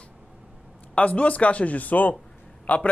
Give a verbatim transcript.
As duas caixas de som